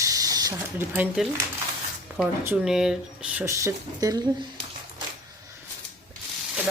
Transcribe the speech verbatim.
refine তেল, ফরচুনের সর্ষের তেল,